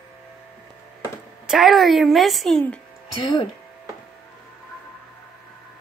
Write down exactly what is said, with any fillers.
Tyler, you're missing. Dude.